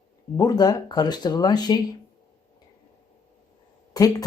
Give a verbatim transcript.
Burada karıştırılan şey tek